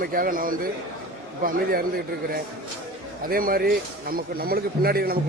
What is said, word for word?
நான் வந்து இப்போ அமைதியாக இருந்துகிட்டு இருக்கிறேன். அதே மாதிரி நமக்கு நம்மளுக்கு பின்னாடி நமக்கு